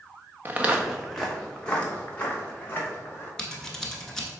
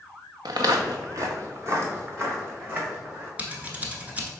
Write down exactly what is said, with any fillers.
(no speech)